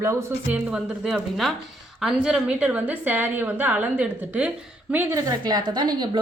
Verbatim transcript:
ப்ளவுஸும் சேர்ந்து வந்துடுது அப்படின்னா அஞ்சரை மீட்டர் வந்து சாரியை வந்து அளந்து எடுத்துட்டு மீதி இருக்கிற கிளாத்தை தான் நீங்கள்